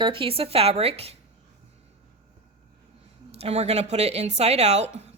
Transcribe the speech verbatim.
our piece of fabric and we're going to put it inside out,